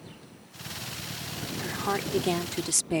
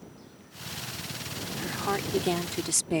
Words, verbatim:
Her heart began to despair.